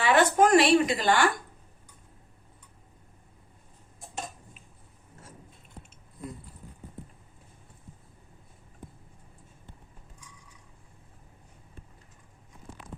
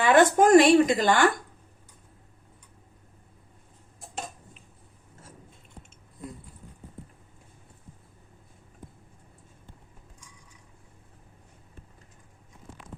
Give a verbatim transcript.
அரை ஸ்பூன் நெய் விட்டுக்கலாம்.